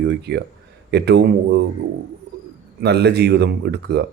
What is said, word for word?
ഉപയോഗിക്കുക, ഏറ്റവും നല്ല ജീവിതം എടുക്കുക.